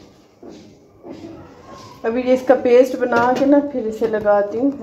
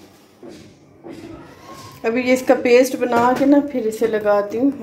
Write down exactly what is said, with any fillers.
अभी ये इसका पेस्ट बना के ना फिर इसे लगाती हूँ।